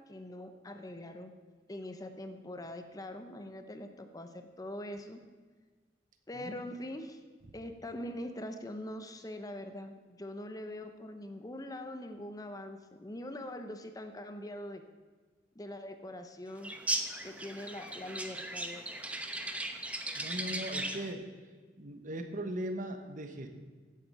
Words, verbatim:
que no arreglaron en esa temporada. Y claro, imagínate, les tocó hacer todo eso. Pero en fin, esta administración no sé, la verdad. Yo no le veo por ningún lado ningún avance. Ni una baldosita han cambiado de, de la decoración que tiene la, la Libertador. No, no, no, es que es problema de gestión.